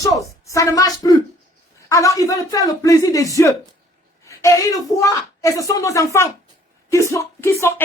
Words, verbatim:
chose. Ça ne marche plus. Alors ils veulent faire le plaisir des yeux. Et ils voient, et ce sont nos enfants qui sont, qui sont